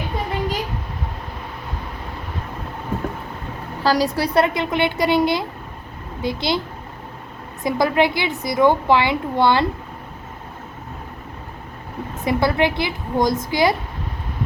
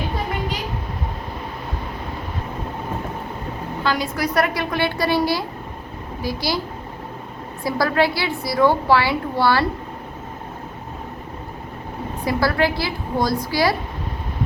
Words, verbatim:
करेंगे हम इसको इस तरह कैलकुलेट करेंगे। देखिए simple bracket zero point one simple bracket whole square